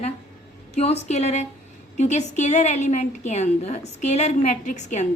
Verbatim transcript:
ना। क्यों स्केलर है? क्योंकि स्केलर एलिमेंट के अंदर, स्केलर मैट्रिक्स के अंदर